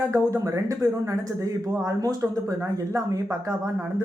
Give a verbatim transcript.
கௌதம் ரெண்டு பேரும் நினைச்சது இப்போ ஆல்மோஸ்ட் வந்து போனா எல்லாமே பக்காவா நடந்து